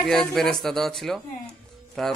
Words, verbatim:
পেঁয়াজ বেরেস্তা দেওয়া ছিল।